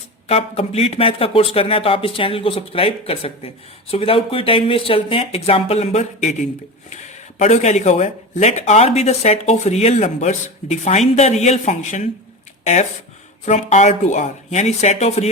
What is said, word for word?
का complete math का course करना है तो आप इस चैनल को सब्सक्राइब कर सकते हैं। सो विदाउट कोई टाइम वेस्ट चलते हैं एग्जाम्पल नंबर एटीन पे। पढ़ो क्या लिखा हुआ है। Late R be the set of real numbers, define the real function F from are to are. यानी सेट ऑफ